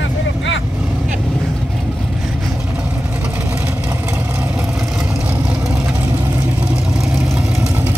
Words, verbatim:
(no speech)